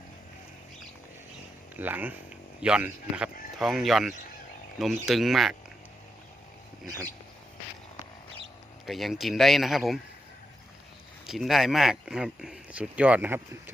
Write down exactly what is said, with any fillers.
หลังย่อนนะครับท้องย่อนนมตึงมากนะครับก็ยังกินได้นะครับผมกินได้มากนะครับสุดยอดนะครับ